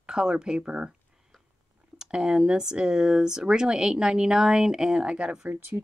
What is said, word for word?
color paper. And this is originally eight ninety-nine, and I got it for two